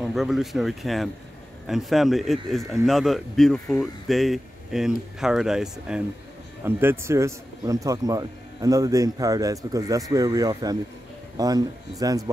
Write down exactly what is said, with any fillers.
On Revolutionary Camp. And family, it is another beautiful day in paradise, and I'm dead serious when I'm talking about another day in paradise, because that's where we are, family, on Zanzibar.